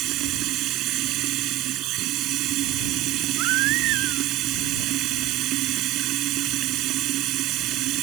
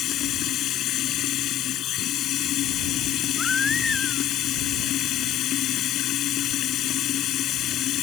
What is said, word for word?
(no speech)